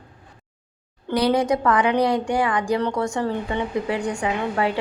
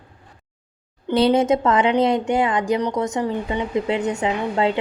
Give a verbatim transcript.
నేనైతే పారని అయితే ఆద్యమ్మ కోసం ఇంట్లోనే ప్రిపేర్ చేశాను. బయట